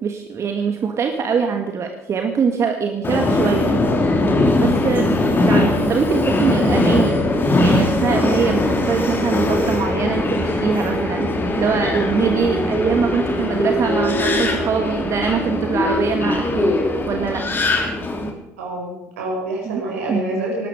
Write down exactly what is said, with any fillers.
مش يعني مش مختلفة أوي عن دلوقتي، يعني ممكن ش يعني شبه شوية بس مش عارفة. طَب أنتِ بتحسي إن الأغاني تحسّيها إن هي مرتبطة مثلًا بفترة معيّنة أنتِ بتحبيها مثلًا، اللي هو لمّا هي دي أيام ما كنت في المدرسة مع صحابي، ده أنا كنت بالعربية مع والّا لأ؟ آه، آه بيحصل معايا أوي، أنا عايزة أقول لِك إن